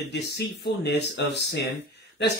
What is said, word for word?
the deceitfulness of sin. Let's